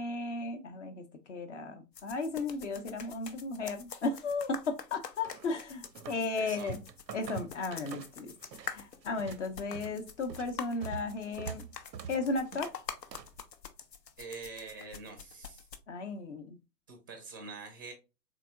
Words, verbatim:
Eh, a ver, dijiste que era... Ay, se me olvidó si era hombre o mujer. eh, eso, ah, bueno, listo, listo. Ah, bueno, entonces, ¿tu personaje es un actor? Eh, no. Ay. ¿Tu personaje